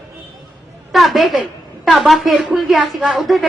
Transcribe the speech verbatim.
ਢਾਬੇ ਗਈ, ਢਾਬਾ ਫੇਰ ਖੁੱਲ ਗਿਆ ਸੀਗਾ, ਉੱਥੇ